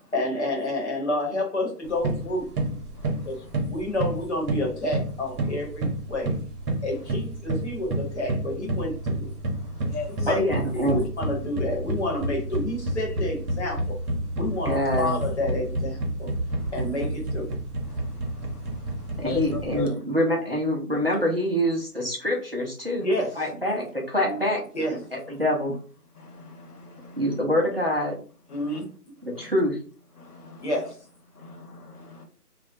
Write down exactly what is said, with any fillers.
And, and, and, and Lord, help us to go through, because we know we're going to be attacked on every way. And Jesus, he was attacked, but he went through. Say that. We want to do that. We want to make through. He set the example. We want yes. to follow that example and make it through. And, he, and, rem and remember, he used the scriptures too yes. to fight back, to clap back yes. at the devil. Use the word of God, mm-hmm. the truth. Yes.